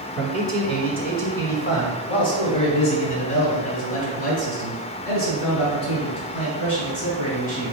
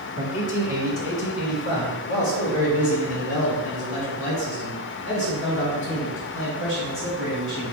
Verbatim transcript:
From eighteen eighty to eighteen eighty-five, while still very busy in the development of his electric light system, Edison found opportunity to plant crushing and separating machines